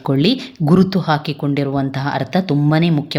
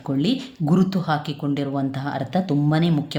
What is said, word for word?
ಕೊಳ್ಳಿ ಗುರುತು ಹಾಕಿಕೊಂಡಿರುವಂತಹ ಅರ್ಥ ತುಂಬಾನೇ ಮುಖ್ಯ.